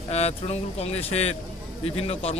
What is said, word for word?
তৃণমূল কংগ্রেসের বিভিন্ন কর্ম